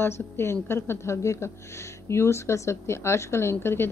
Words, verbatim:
सकते हैं, एंकर का धागे का यूज़ कर सकते हैं। आजकल एंकर के